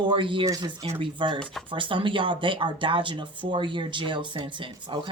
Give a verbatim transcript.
Four years is in reverse. For some of y'all, they are dodging a four-year jail sentence, okay?